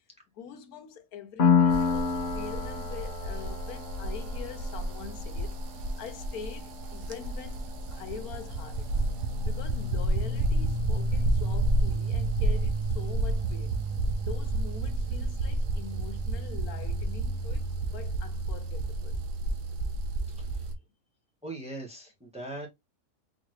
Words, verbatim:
Goosebumps everywhere. I also feel them whe- uh, when I hear someone says, I stayed even when I was hard. Because loyalty is spoken softly and carries so much weight. Those moments feels like emotional lightning quick but unforgettable. Oh, yes, that.